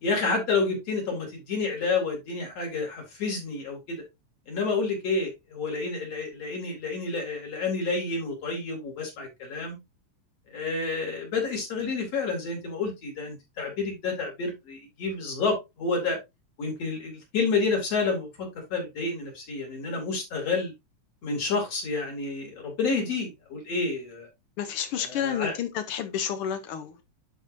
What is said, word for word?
يا أخي حتى لو جبتيني طب ما تدّيني علاوة، ادّيني حاجة حفّزني أو كده، إنّما أقول لِك إيه، هو لاقيني لا لاقيني لاقيني لا لقاني لَيِّن وطيب وباسمع الكلام، آآ بدأ يستغلّني فعلًا زي أنتِ ما قُلتِ، ده أنتِ تعبيرِك ده تعبير يجيب بالضبط، هو ده، ويمكن ال الكلمة دي نفسها لمّا بافكّر فيها بتضايقني نفسيًا، إن أنا مُستغَل من شخص يعني ربنا يهديه، أقول إيه، ما فيش مشكلة آآ ع إنك أنت تحب شغلك أو